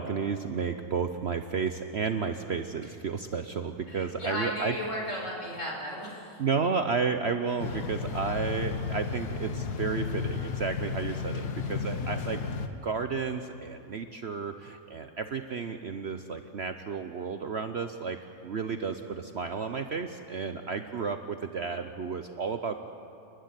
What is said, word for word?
balconies make both my face and my spaces feel special because I Yeah, I re knew you I weren't gonna let me have that. No, I I won't because I I think it's very fitting, exactly how you said it, because I I like gardens and nature and everything in this, like, natural world around us, like, really does put a smile on my face, and I grew up with a dad who was all about